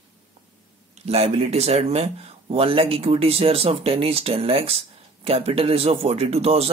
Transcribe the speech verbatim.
liability side में one lakh equity shares of ten is ten lakhs, capital is of forty two thousand,